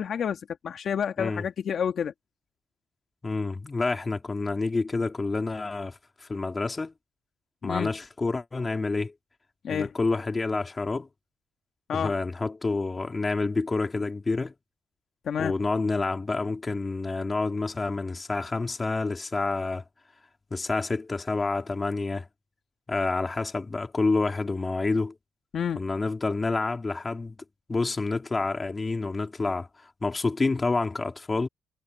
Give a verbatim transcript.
حاجة بس كانت محشية بقى كذا امم حاجات كتير قوي كده. امم لا، احنا كنا نيجي كده كلنا في المدرسة، امم معناش كورة، نعمل ايه؟ ان ايه. كل واحد يقلع شراب اه. ونحطه، نعمل بيه كورة كده كبيرة، تمام. ونقعد نلعب بقى. ممكن نقعد مثلا من الساعة خمسة للساعة للساعة ستة سبعة تمانية، آه، على حسب بقى كل واحد ومواعيده. امم كنا نفضل نلعب لحد، بص، بنطلع عرقانين وبنطلع مبسوطين طبعا كأطفال.